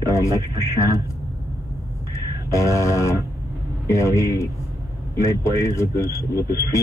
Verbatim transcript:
Um, that's for sure. Uh, you know, he made plays with his with his feet.